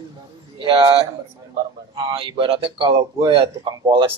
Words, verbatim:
Ya uh, ibaratnya kalau gue ya tukang poles